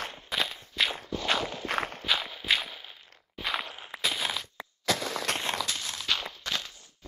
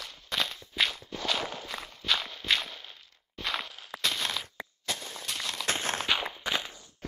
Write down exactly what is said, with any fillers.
(no speech)